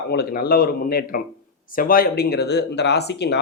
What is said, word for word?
உங்களுக்கு நல்ல ஒரு முன்னேற்றம். செவ்வாய் அப்படிங்கிறது இந்த ராசிக்கு